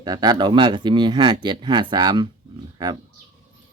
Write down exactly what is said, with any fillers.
แต่ตัดออกมาก็จะมีห้าเจ็ดห้าสามครับ